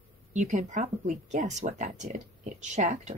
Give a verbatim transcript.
You can probably guess what that did. It checked or